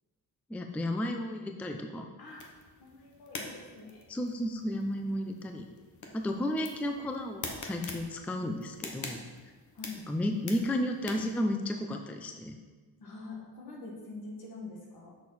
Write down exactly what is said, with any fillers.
えっと、山芋を入れたりとか。そうそうそう、山芋入れたり。あと、骨焼きの粉を最近使うんですけど、なんかメメーカーによって味がめっちゃ濃かったりして。